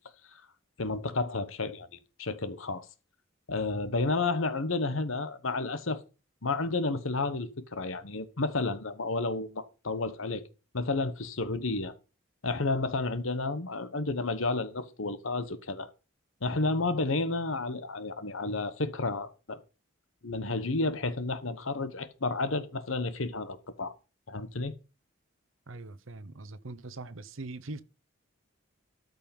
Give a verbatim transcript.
في منطقتها بشكل يعني بشكل خاص. آه، بينما احنا عندنا هنا مع الأسف ما عندنا مثل هذه الفكرة. يعني مثلا ولو ما طولت عليك، مثلا في السعودية احنا مثلا عندنا عندنا مجال النفط والغاز وكذا. احنا ما بنينا على يعني على فكرة منهجية بحيث ان احنا نخرج اكبر عدد مثلا يفيد هذا القطاع. فهمتني؟ ايوه فاهم قصدك، وانت صح، بس في